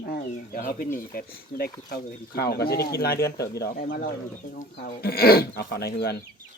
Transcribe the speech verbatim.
เดี๋ยวเขาเป็นหนี้กันได้คือเข้าเลยเข้าก็จะได้กินรายเดือนเติบอยู่ดอกได้มาลอยเป็นของเขาเอาเข้าในเฮือน